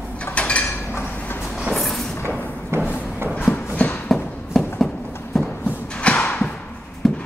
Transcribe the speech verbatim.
(no speech)